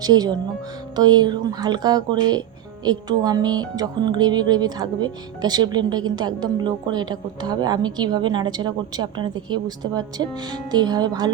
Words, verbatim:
সেই জন্য। তো এরকম হালকা করে একটু আমি যখন গ্রেভি গ্রেভি থাকবে, গ্যাসের ফ্লেমটা কিন্তু একদম লো করে এটা করতে হবে। আমি কিভাবে নাড়াচাড়া করছি আপনারা দেখেই বুঝতে পারছেন। তো এইভাবে ভালো